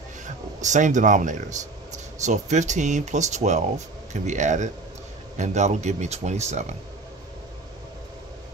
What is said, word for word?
Same denominators. So fifteen plus twelve can be added, and that'll give me twenty-seven.